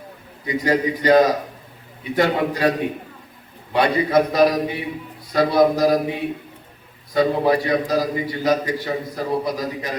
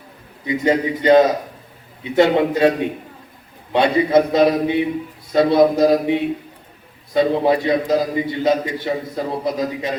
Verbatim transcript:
तिथल्या तिथल्या इतर मंत्र्यांनी, माजी खासदारांनी, सर्व आमदारांनी, सर्व माजी आमदारांनी, जिल्हाध्यक्ष आणि सर्व पदाधिकारी